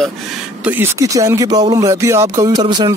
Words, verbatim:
तो इसकी चैन की प्रॉब्लम रहती है, आप कभी सर्विस सेंटर